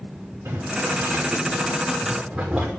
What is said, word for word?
(no speech)